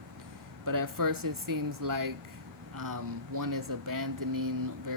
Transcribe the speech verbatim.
But at first it seems like um, one is abandoning very